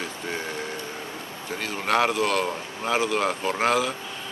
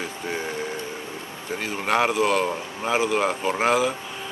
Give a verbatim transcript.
Este, tenido una ardua, una ardua jornada